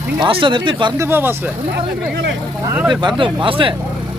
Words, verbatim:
master നിർത്തി പറഞ്ഞു പോ മാസ്റ്റർ നിർത്തി പറഞ്ഞു മാസ്റ്റർ